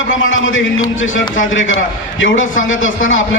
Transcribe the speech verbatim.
प्रमाणामध्ये हिंदूंचे सण साजरे करा एवढंच सांगत असताना आपल्या